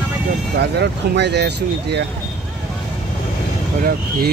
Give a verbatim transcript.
বাজাৰত সোমাই যাই আছো এতিয়া।